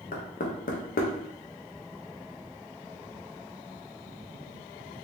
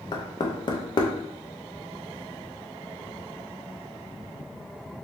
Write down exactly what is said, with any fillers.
(no speech)